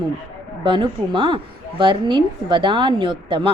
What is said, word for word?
బనుపుమ వర్ణిన్ వదాన్యోత్తమ.